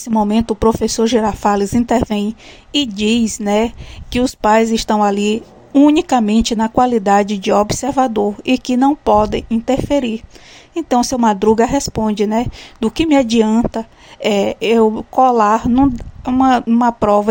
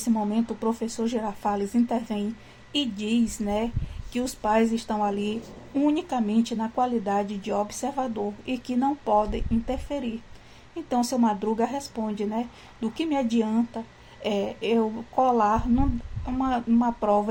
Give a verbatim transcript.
Nesse momento, o professor Girafales intervém e diz, né, que os pais estão ali unicamente na qualidade de observador e que não podem interferir. Então, seu Madruga responde, né, do que me adianta é, eu colar num, uma, uma prova